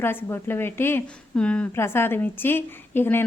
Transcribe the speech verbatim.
పసుపు రాసి బొట్లు పెట్టి ప్రసాదం ఇచ్చి ఇక నేను